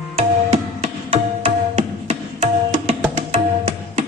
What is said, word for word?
(no speech)